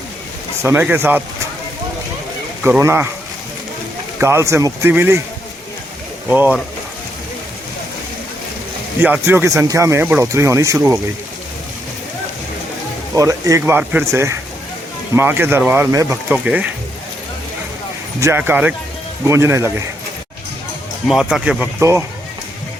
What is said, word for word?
समय के साथ कोरोना काल से मुक्ति मिली और यात्रियों की संख्या में बढ़ोतरी होनी शुरू हो गई और एक बार फिर से मां के दरबार में भक्तों के जयकारे गूंजने लगे। माता के भक्तों,